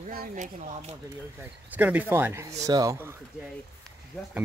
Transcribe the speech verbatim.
We're going to be making a lot more videos, guys. It's going to be fun. So I'm